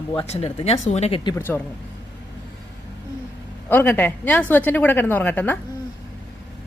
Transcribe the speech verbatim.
അച്ഛൻ്റെ അടുത്ത് ഞാൻ സൂനെ കെട്ടിപ്പിടിച്ച് ഉറങ്ങും. ഉറങ്ങട്ടെ? ഞാൻ സു അച്ഛൻ്റെ കൂടെ കിടന്ന് ഉറങ്ങട്ടെ എന്നാ?